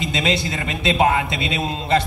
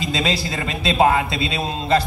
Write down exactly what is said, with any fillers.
fin de mes y de repente ¡pam!, te viene un gasto